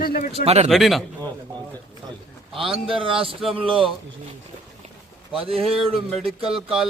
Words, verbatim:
ఆంధ్ర రాష్ట్రంలో పదిహేడు medical college